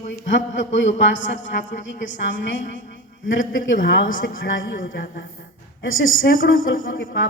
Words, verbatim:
कोई भक्त कोई उपासक ठाकुर जी के सामने नृत्य के भाव से खड़ा ही हो जाता है। ऐसे सैकड़ों कल्पों के पाप